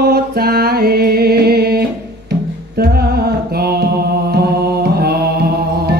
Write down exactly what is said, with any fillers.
ใจตะกอ